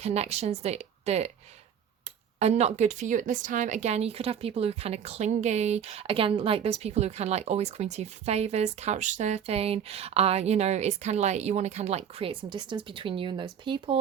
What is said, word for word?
connections that that are not good for you at this time. Again, you could have people who are kind of clingy. Again, like those people who are kind of like always coming to you for favors, couch surfing. Uh, you know, it's kind of like you want to kind of like create some distance between you and those people.